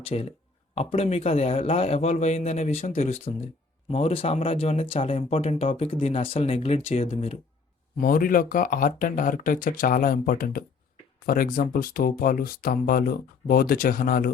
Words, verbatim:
చేయాలి. అప్పుడే మీకు అది ఎలా ఎవాల్వ్ అయ్యిందనే విషయం తెలుస్తుంది. మౌర్య సామ్రాజ్యం అనేది చాలా ఇంపార్టెంట్ టాపిక్, దీన్ని అస్సలు నెగ్లెక్ట్ చేయొద్దు మీరు. మౌర్యుల యొక్క ఆర్ట్ అండ్ ఆర్కిటెక్చర్ చాలా ఇంపార్టెంట్. ఫర్ ఎగ్జాంపుల్ స్తూపాలు, స్తంభాలు, బౌద్ధ చిహ్నాలు,